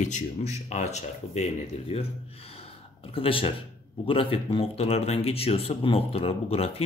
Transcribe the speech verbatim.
geçiyormuş. A çarpı B nedir diyor. Arkadaşlar bu grafik bu noktalardan geçiyorsa bu noktalar bu grafiğin